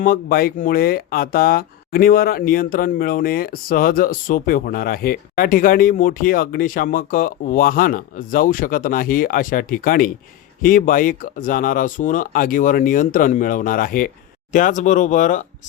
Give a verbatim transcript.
मग बाईकमुळे आता अग्नीवर नियंत्रण मिळवणे सहज सोपे होणार आहे। त्या ठिकाणी मोठी अग्निशामक वाहन जाऊ शकत नाही अशा ठिकाणी ही बाईक जाणार असून आगीवर नियंत्रण मिळवणार आहे। त्याचबरोबर